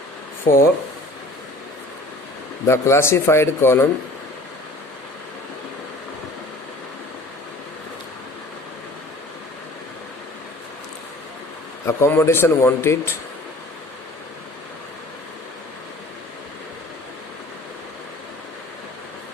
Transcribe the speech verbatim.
For the classified column, accommodation wanted,